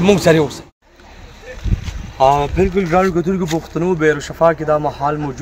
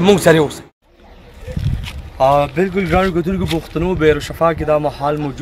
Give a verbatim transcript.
مونږ سره اوسئ. بالکل ګرانو کتونکو پښتنو بیر شفا کې دا محال موجود